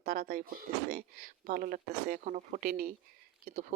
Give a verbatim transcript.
তাড়াতাড়ি ফুটতেছে, ভালো লাগতেছে। এখনও ফুটেনি কিন্তু